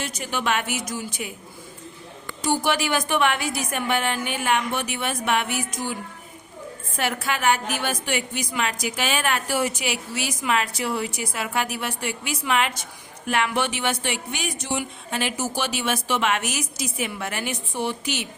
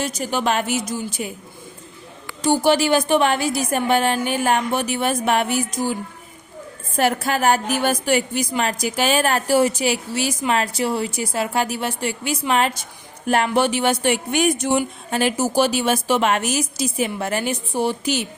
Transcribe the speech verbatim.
છે તો બાવીસ જૂન છે. ટૂંકો દિવસ તો બાવીસ ડિસેમ્બર અને લાંબો દિવસ બાવીસ જૂન. સરખા રાત દિવસ તો એકવીસ માર્ચે. કયા રાતે હોય છે? એકવીસ માર્ચે હોય છે. સરખા દિવસ તો એકવીસ માર્ચ, લાંબો દિવસ તો એકવીસ જૂન અને ટૂંકો દિવસ તો બાવીસ ડિસેમ્બર. અને સૌથી